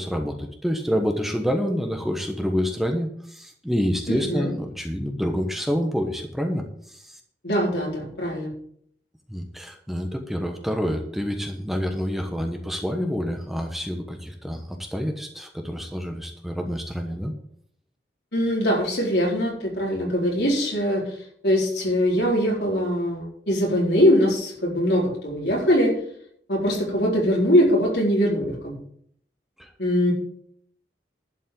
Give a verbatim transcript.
сработать. То есть работаешь удаленно, находишься в другой стране и, естественно, Мгм. очевидно, в другом часовом поясе, правильно? Да, да, да, правильно. М. Ну, это первое. Второе. Ты ведь, наверное, уехала не по своей воле, а в силу каких-то обстоятельств, которые сложились в твоей родной стране, да? М, Да, все верно, ты правильно говоришь. Э, То есть э, я уехала из-за войны, у нас как бы много кто уехали, а просто кого-то вернули, кого-то не вернули. в ком- М,